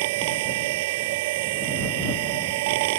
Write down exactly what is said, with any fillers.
(no speech)